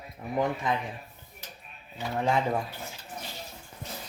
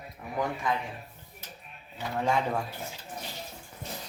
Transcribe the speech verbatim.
મોન થાય છે આમાં લાડવા